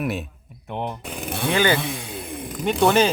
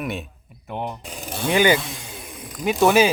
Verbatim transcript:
นี่ตัวมีเลขมีตัวนี้